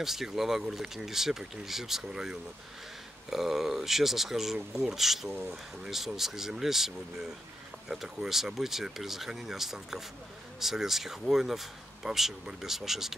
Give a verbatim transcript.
Глава города Кингисеппа, Кингисеппского района. Честно скажу, горд, что на эстонской земле сегодня такое событие — перезахоронение останков советских воинов, павших в борьбе с фашистским